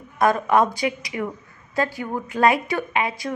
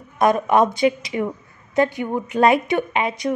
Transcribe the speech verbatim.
or objective that you would like to achieve